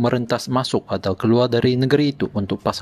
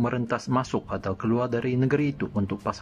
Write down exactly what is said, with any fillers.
merentas masuk atau keluar dari negeri itu untuk pasang